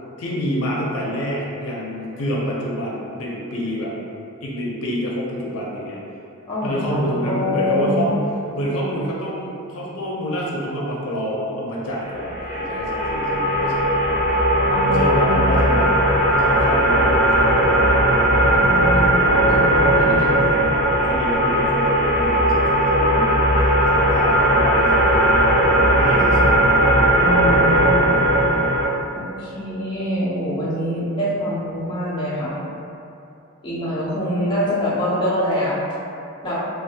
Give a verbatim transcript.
ที่มีมาตั้งแต่แรกยันเกือบปัจจุบันหนึ่งปีแบบอีกหนึ่งปีจะครบปัจจุบันอย่างเงี้ยอ๋เออข้อมูลตรงอนั้นเหมือนกับว่าข้อเหมือนข้อมูลเขาต้องเขาข้อมูลล่าสุดต้องเอามากรองต้องเอามาจ่ายก่อนใช่ใช่ใช่ใช่ใช่ไม่ใช่อ๋ไม่ใช่ว่ามันก็จะแบบอจะเอาข้อมูลตั้งแต่ปัจจุบันไปอืมมันก็จะงงๆถ้ามีระบบเป็นคนแบบนี้มันก็ต้องเช็คกันทีละนิดทีละขั้นแล้วก็วางแผนให้ง่ายที่สุดอืมโอเคโอ้โหวันนี้ได้ความรู้มากเลยค่ะ อีกหน่อยก็คงน่าจะแบบว่าเขาเรียกว่าอะไรอ่ะแบบ